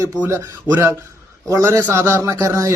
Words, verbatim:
പോലെ ഒരാൾ വളരെ സാധാരണക്കാരനായ